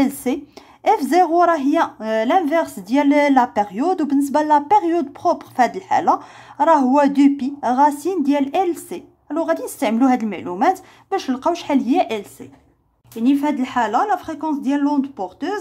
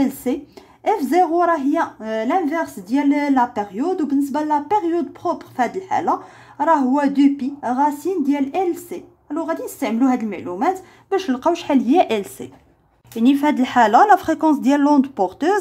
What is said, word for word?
سي اف صفر راه هي لانفيرس ديال لا بيريود، وبالنسبه لا بيريود بروبر في هذه الحاله راه هو دو بي غاسين ديال ال سي. الو غادي نستعملوا هاد المعلومات باش نلقاو شحال هي ال سي. يعني في هذه الحاله لا فريكونس ديال لوند بورتوز